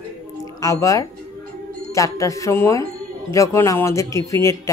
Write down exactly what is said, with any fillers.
আবার চারটার সময় যখন আমাদের টিফিনের